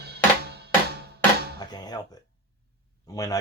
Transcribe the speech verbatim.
I can't help it. When I